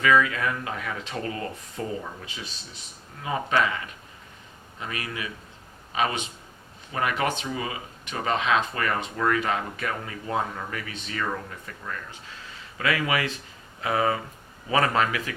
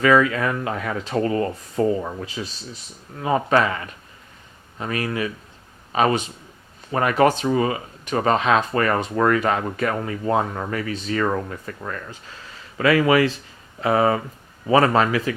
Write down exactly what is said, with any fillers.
very end, I had a total of four, which is, is not bad. I mean, it, I was when I got through to about halfway, I was worried I would get only one or maybe zero mythic rares. But anyways, uh, one of my mythic